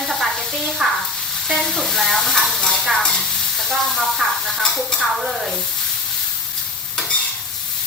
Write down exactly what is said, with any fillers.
สปาเกตตี้ค่ะเส้นสุกแล้วนะคะหนึ่งร้อยกรัมแล้วก็เอามาผัดนะคะคลุกเคล้าเลย